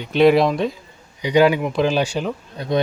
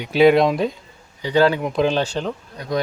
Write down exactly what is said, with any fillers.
క్లియర్గా ఉంది. ఎకరానికి ముప్పై రెండు లక్షలు.